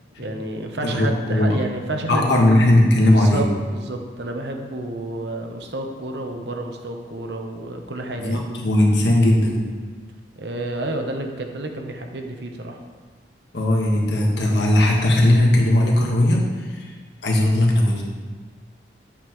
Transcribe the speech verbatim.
يعني ما ينفعش حد يعني ما ينفعش حد. أكبر من اللي احنا بنتكلموا عليه. بالظبط بالظبط، انا بحبه. مستوى الكورة وبره مستوى الكورة وكل حاجة يعني. بالظبط، هو إنسان جدا. آه، ايوه، ده اللي كان ده اللي كان بيحببني فيه بصراحة. اه يعني انت انت ولا حتى خلينا نتكلموا عليه كرويا. عايز اقول لك انا